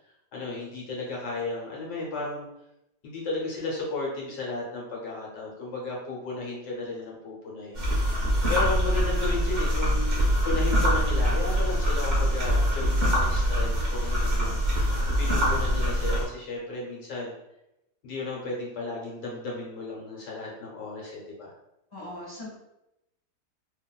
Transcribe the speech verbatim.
ano, hindi talaga kayang alam mo 'yun, parang hindi talaga sila supportive sa lahat ng pagkakataon. Kumbaga pupunahin ka na nila ng pupunahin. Pero ang magandang gawin diyan, eh, kung punahin ka man nila, hayaan mo lang sila kumbaga gawin mo ng strength kung pinupunan nila sila kasi siyempre minsan hindi mo naman puwedeng palaging damdamin mo lang ng sa lahat ng oras, eh, 'di ba? Oo, sab